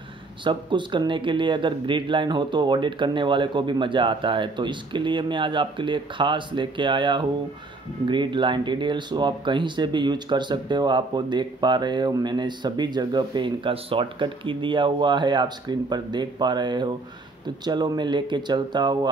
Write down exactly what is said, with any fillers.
सब कुछ करने के लिए अगर ग्रिड लाइन हो तो ऑडिट करने वाले को भी मज़ा आता है। तो इसके लिए मैं आज आपके लिए ख़ास लेके आया हूँ grid line T D L. सो आप कहीं से भी यूज कर सकते हो। आप वो देख पा रहे हो, मैंने सभी जगह पे इनका शॉर्टकट की दिया हुआ है, आप स्क्रीन पर देख पा रहे हो। तो चलो मैं लेके चलता हूँ